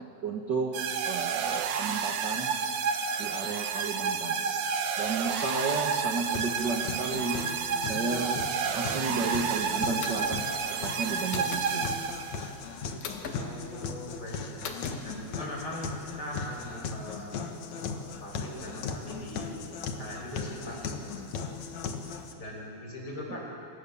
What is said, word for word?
untuk uh, penempatan di area Kalimantan. Dan saya sangat kebetulan sekali, saya asli dari Kalimantan Selatan, tepatnya di Banjarmasin. Dan di situ juga Pak,